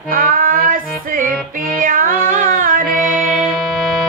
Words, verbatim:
आस प्यारे